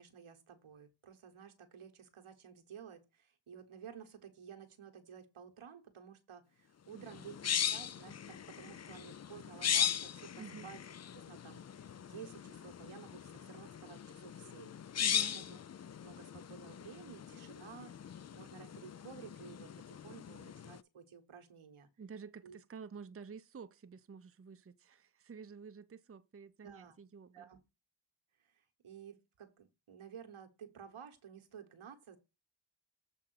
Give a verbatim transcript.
Конечно, я с тобой. Просто, знаешь, так легче сказать, чем сделать. И вот, наверное, все-таки я начну это делать по утрам, потому что утром дети спят, знаешь, там, потому что они поздно ложатся, все просыпаются примерно там в десять часов, а я могу все равно вставать часов в семь. Поэтому много свободного времени, тишина, можно расстелить коврик и вот потихоньку начинать эти упражнения. Даже, как ты И сказала, может, даже и сок себе сможешь выжать, свежевыжатый сок перед да, занятием йогой. да. И как, наверное, ты права, что не стоит гнаться